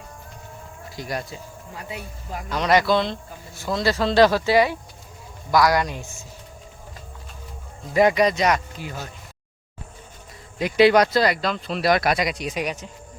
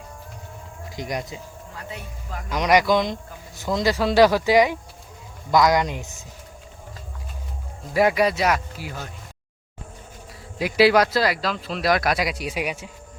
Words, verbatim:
ঠিক আছে, আমরা এখন সন্ধে সন্ধে হতে যাই, বাগানে এসছি, দেখা যাক কি হয়। দেখতেই পাচ্ছ একদম সন্ধে হওয়ার কাছাকাছি এসে গেছে।